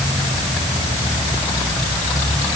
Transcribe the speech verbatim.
(no speech)